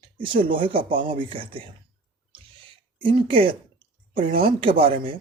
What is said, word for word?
इसे लोहे का पांव भी कहते हैं। इनके परिणाम के बारे में